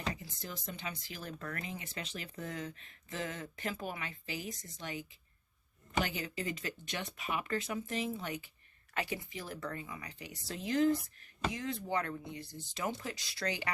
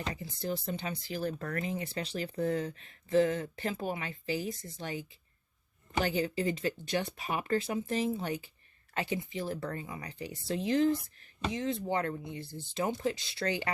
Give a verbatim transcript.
I can still sometimes feel it burning, especially if the the pimple on my face is like, like if, if it just popped or something, like I can feel it burning on my face. So use use water when you use this. Don't put straight